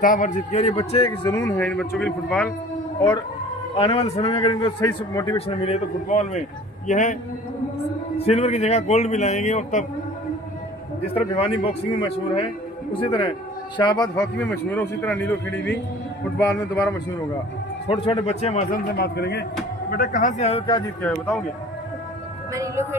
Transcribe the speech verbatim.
सावर जीत गए। ये बच्चे एक जुनून है इन बच्चों के लिए फुटबॉल, और आने वाले समय में अगर इनको सही मोटिवेशन मिले तो फुटबॉल में यह सिल्वर की जगह गोल्ड भी लाएंगे। और तब जिस तरह भिवानी बॉक्सिंग में मशहूर है, उसी तरह शाहबाद हॉकी में मशहूर है, उसी तरह नीलो खेड़ी भी फुटबॉल में दोबारा मशहूर होगा। छोटे छोटे बच्चे माध्यम से बात करेंगे। बेटा कहाँ से आए हो, क्या जीत के आए बताओगे?